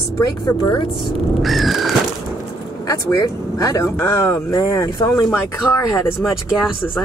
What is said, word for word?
Break for birds? That's weird. I don't. Oh man, if only my car had as much gas as I